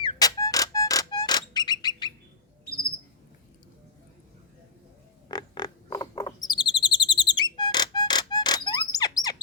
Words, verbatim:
(no speech)